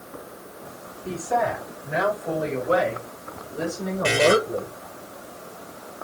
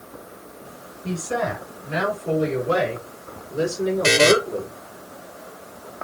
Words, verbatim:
He sat, now fully awake, listening alertly.